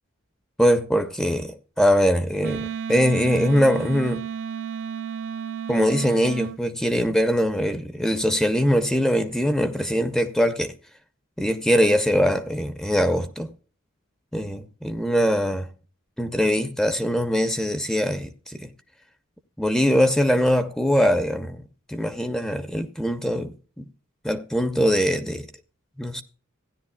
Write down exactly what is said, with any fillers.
Pues porque, a ver, eh, eh, es una, un- como dicen ellos, pues quieren vernos el, el socialismo del siglo veintiuno. El presidente actual que Dios quiere ya se va en, en agosto. Eh, en una entrevista hace unos meses decía, este, Bolivia va a ser la nueva Cuba, digamos. ¿Te imaginas el punto, al punto de, de, no sé.